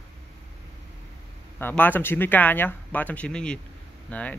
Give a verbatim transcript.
à, ba trăm chín mươi k nhá, ba trăm chín mươi nghìn. Đấy,